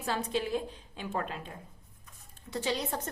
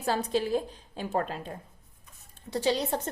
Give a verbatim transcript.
Exams के लिए important है। तो चलिए सबसे